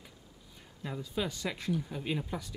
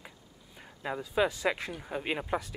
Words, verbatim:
Now this first section of inner plastic